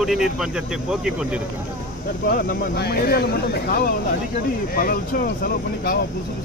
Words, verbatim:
குடிநீர் பஞ்சத்தை போக்கிக் கொண்டிருக்கின்றது. நம்ம நம்ம ஏரியாவில் மட்டும் இந்த காவா வந்து அடிக்கடி பல லட்சம் செலவு பண்ணி காவா புதுசு